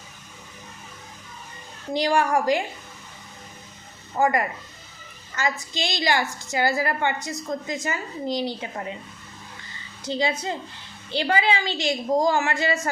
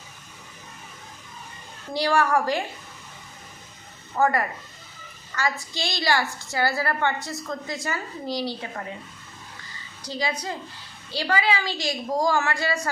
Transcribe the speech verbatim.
নেওয়া হবে অর্ডার। আজকেই লাস্ট, যারা যারা পারচেস করতে চান নিয়ে নিতে পারেন, ঠিক আছে। এবারে আমি দেখব আমার যারা